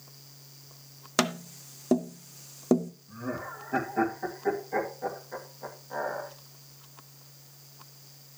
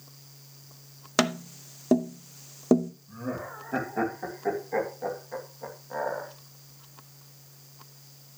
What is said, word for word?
(no speech)